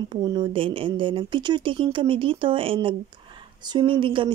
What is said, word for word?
puno din. And then, nag-picture taking kami dito and nag-swimming din kami